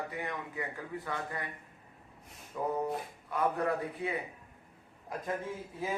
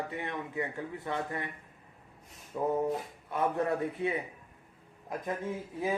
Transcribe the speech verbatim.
हैं, उनके अंकल भी साथ हैं, तो आप ज़रा देखिए। अच्छा जी, ये